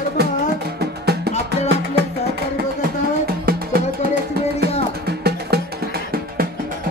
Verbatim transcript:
आपल्याला आपले सहकारी बघत आहेत, सहकार्याची वेळ या.